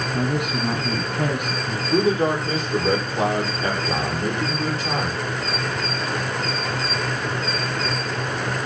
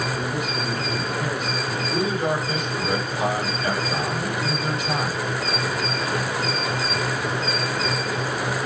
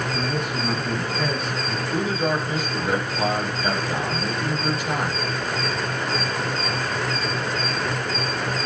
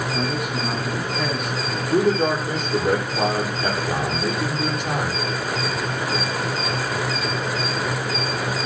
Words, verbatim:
Sinners cannot be enticed through the darkness, the red cloud, at the making of their time.